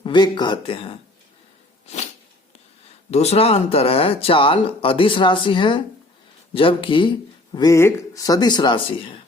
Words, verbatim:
वेग कहते हैं। दूसरा अंतर है चाल अदिश राशि है जबकि वेग सदिश राशि है।